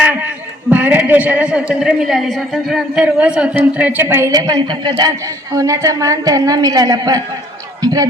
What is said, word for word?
भारत देशाला स्वातंत्र्य मिळाले. स्वातंत्र्यानंतर व स्वातंत्र्याचे पहिले पंतप्रधान होण्याचा मान त्यांना मिळाला.